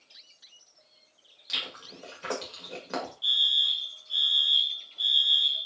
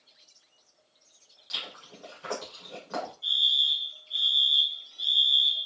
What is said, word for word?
(no speech)